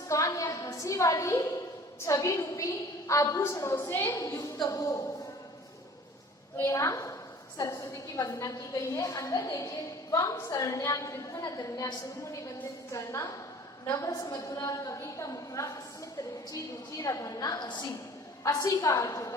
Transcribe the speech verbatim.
मुस्कान या हंसी वाली छवि रूपी आभूषणों से युक्त हो। तो यहाँ सरस्वती की वंदना की गई है। अंदर देखिए, त्वं शरण्या कृपण कन्या शुभमुनि वंदित चरणा नवरस मधुरा कविता मुखरा अस्मित रुचि रुचिरा भरना असी। असी का अर्थ